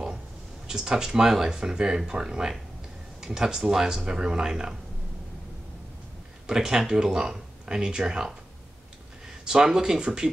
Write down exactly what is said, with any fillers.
which has touched my life in a very important way, can touch the lives of everyone I know. But I can't do it alone. I need your help. So I'm looking for people